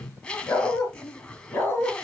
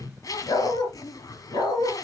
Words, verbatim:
(no speech)